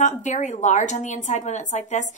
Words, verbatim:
not very large on the inside when it's like this.